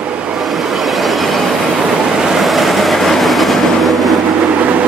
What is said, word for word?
(no speech)